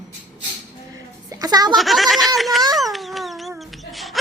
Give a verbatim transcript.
Asawa ko na lang, no?